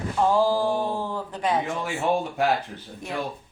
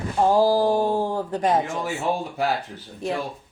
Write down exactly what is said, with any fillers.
all of the badges. We only hold the patches until